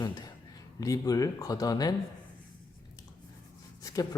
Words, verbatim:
돼요. 립을 걷어낸 스캐프